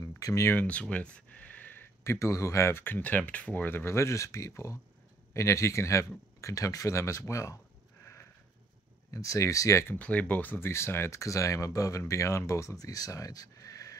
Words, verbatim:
communes with people who have contempt for the religious people, and yet he can have contempt for them as well. And say, you see, I can play both of these sides because I am above and beyond both of these sides.